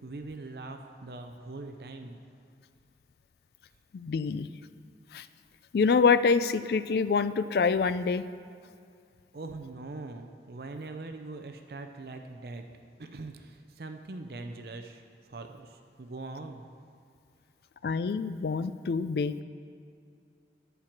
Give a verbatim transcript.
We will laugh the whole time. Deal. You know what I secretly want to try one day? Oh no, whenever you start like that, something dangerous follows. Go on. I want to bake